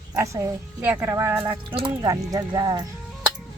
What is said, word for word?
असं लेकरा बाळाला करून घाल जा.